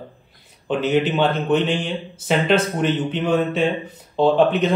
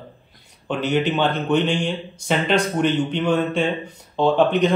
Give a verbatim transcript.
और negative marking कोई नहीं है। सेंटर्स पूरे यूपी में बनते हैं और एप्लीकेशन